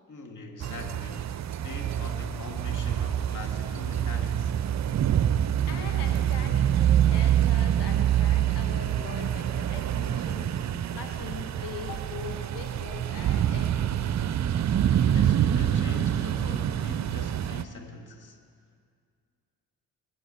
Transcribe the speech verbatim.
Mm, exactly. They are the combination of classical mechanics. And aesthetically, it does attract our more identity, custom-made visuals and images. This could change the world in just a few sentences.